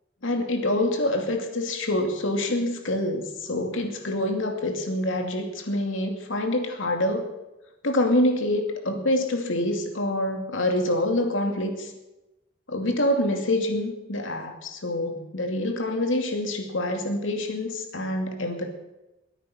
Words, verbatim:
And it also affects the sho- social skills. So, kids growing up with some gadgets may find it harder to communicate face to face or uh, resolve the conflicts without messaging the app. So, the real conversations require some patience and empathy.